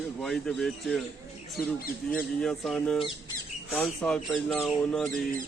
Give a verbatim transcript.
ਅਗਵਾਈ ਦੇ ਵਿੱਚ ਸ਼ੁਰੂ ਕੀਤੀਆਂ ਗਈਆਂ ਸਨ। पाँच साल पहला उन्होंने